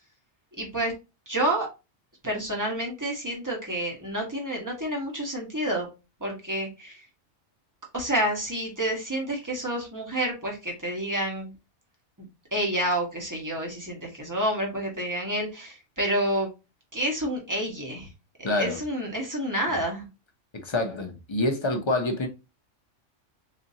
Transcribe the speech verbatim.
Y pues yo personalmente siento que no tiene, no tiene mucho sentido, porque, o sea, si te sientes que sos mujer, pues que te digan ella o qué sé yo, y si sientes que sos hombre, pues que te digan él, pero ¿qué es un ella? Es Claro, un, es un nada. exacto. Y es tal cual, yo, pi-